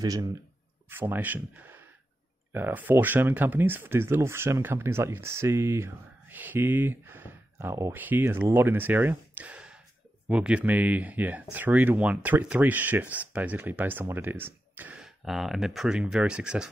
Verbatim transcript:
vision formation uh, for Sherman companies. These little Sherman companies like you can see here uh, or here, there's a lot in this area, will give me, yeah, three to one, three, three shifts basically based on what it is. Uh, and they're proving very successful.